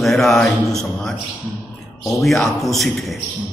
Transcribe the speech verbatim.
गहरा हिंदू समाज वो भी आक्रोशित है।